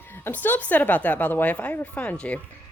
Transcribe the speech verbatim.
I'm still upset about that, by the way, if I ever find you.